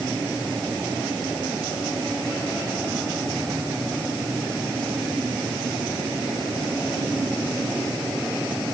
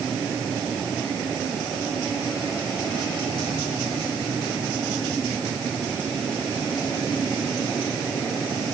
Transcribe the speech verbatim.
(no speech)